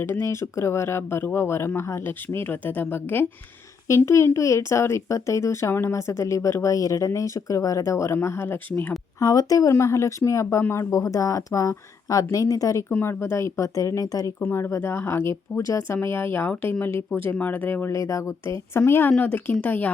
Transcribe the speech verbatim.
ಎರಡನೇ ಶುಕ್ರವಾರ ಬರುವ ವರಮಹಾಲಕ್ಷ್ಮಿ ವ್ರತದ ಬಗ್ಗೆ ಎಂಟು ಎಂಟು ಎರಡು ಸಾವಿರದ ಇಪ್ಪತ್ತೈದು ಶ್ರಾವಣ ಮಾಸದಲ್ಲಿ ಬರುವ ಎರಡನೇ ಶುಕ್ರವಾರದ ವರಮಹಾಲಕ್ಷ್ಮಿ ಹಬ್ಬ. ಆವತ್ತೇ ವರಮಹಾಲಕ್ಷ್ಮಿ ಹಬ್ಬ ಮಾಡಬಹುದಾ ಅಥವಾ ಹದಿನೈದನೇ ತಾರೀಕು ಮಾಡ್ಬೋದಾ, ಇಪ್ಪತ್ತೆರಡನೇ ತಾರೀಕು ಮಾಡ್ಬೋದಾ, ಹಾಗೆ ಪೂಜಾ ಸಮಯ ಯಾವ ಟೈಮಲ್ಲಿ ಪೂಜೆ ಮಾಡಿದ್ರೆ ಒಳ್ಳೆಯದಾಗುತ್ತೆ, ಸಮಯ ಅನ್ನೋದಕ್ಕಿಂತ ಯಾವ